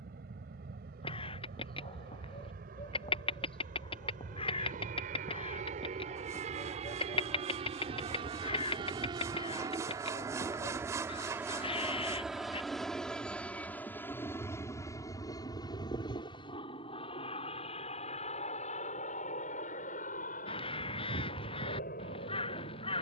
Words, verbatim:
(no speech)